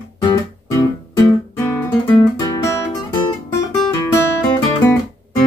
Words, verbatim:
(no speech)